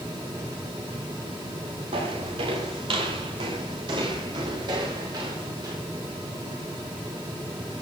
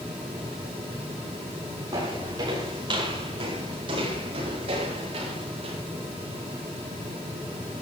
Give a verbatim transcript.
(no speech)